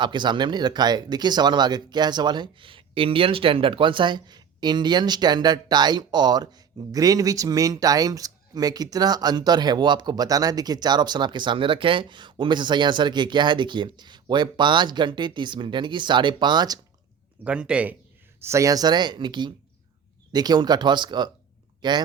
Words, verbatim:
आपके सामने हमने रखा है। देखिए सवाल में आगे क्या है, सवाल है इंडियन स्टैंडर्ड, कौन सा है, इंडियन स्टैंडर्ड टाइम और ग्रीनविच मीन टाइम्स में कितना अंतर है वो आपको बताना है। देखिए चार ऑप्शन आपके सामने रखे हैं, उनमें से सही आंसर के क्या है, देखिए वो है पाँच घंटे तीस मिनट यानी कि साढ़े पाँच घंटे सही आंसर है। निकी देखिए उनका ठोस क्या है,